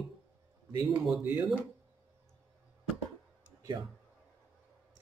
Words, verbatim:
nenhum modelo. Aqui, ó.